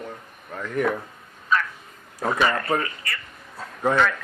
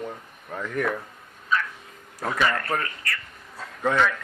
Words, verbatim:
Right here. Okay, I put it. Go ahead.